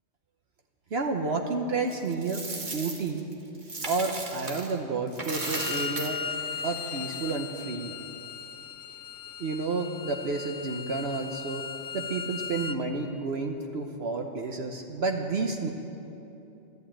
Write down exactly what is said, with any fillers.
Yeah, walking trails near Ooty or around the Godredo area are peaceful and free. You know, the place is Gymkhana also. The people spend money going to far places, but these